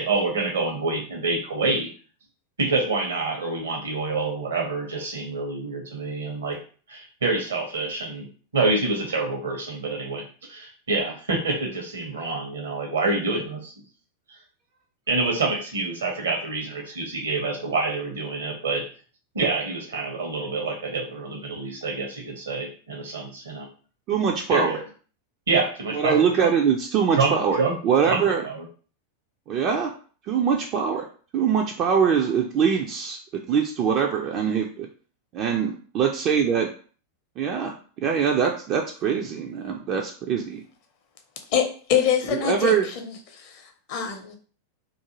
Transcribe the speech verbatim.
oh, we're going to go invade, invade Kuwait because why not? Or we want the oil or whatever. It just seemed really weird to me and like very selfish. And no, he, he was a terrible person, but anyway, yeah, it just seemed wrong. You know, like, why are you doing this? And it was some excuse. I forgot the reason or excuse he gave as to why they were doing it, but yeah, he was kind of a little bit like the Hitler of the Middle East, I guess you could say, in a sense, you know. Too much power. Yeah, too much when power. When I look at it, it's too much Trump, power. Trump, Whatever. Trump power. Well, yeah, too much power. Too much power is it leads it leads to whatever. And he, and let's say that, yeah, yeah, yeah. That's that's crazy, man. That's crazy. It it is an Whatever. addiction. Um,